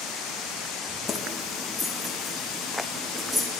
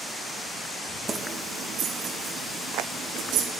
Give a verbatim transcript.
(no speech)